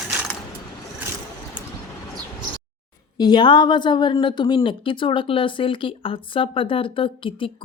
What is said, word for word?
या आवाजावरनं तुम्ही नक्कीच ओळखलं असेल की आजचा पदार्थ किती